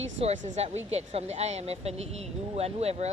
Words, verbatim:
resources that we get from the I M F and the E U and whoever else